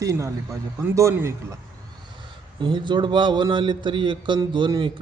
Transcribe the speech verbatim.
तीन आले पाहिजे, पण दोन विकला. ही जोड बावन्न आली तरी एकन दोन विकला.